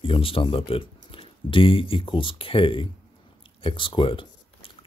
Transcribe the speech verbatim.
You understand that bit? D equals k x squared.